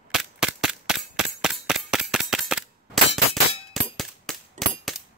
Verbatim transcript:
(no speech)